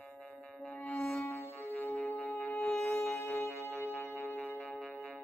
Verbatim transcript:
(no speech)